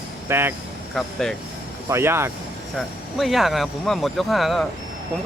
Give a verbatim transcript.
แตกครับแตกต่อยยากใช่ไม่ยากนะผมว่าหมดยกห้าก็